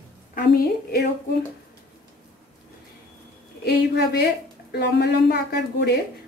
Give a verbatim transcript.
আমি এরকম এইভাবে লম্বা লম্বা আকার গড়ে